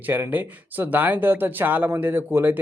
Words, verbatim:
ఇచ్చారండి. సో దాని తర్వాత చాలామంది అయితే కూల్ అయితే